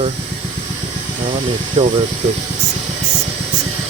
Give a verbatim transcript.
Now let me kill this because